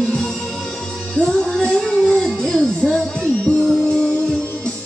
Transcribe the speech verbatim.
Không lẽ là điều rất buồn.